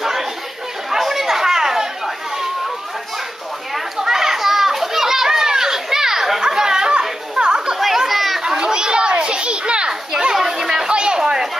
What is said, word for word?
wanted the hat. Yeah? No, I got, no, I got, wait, are we allowed to eat now? Yeah, you put it in your mouth. Oh, yeah.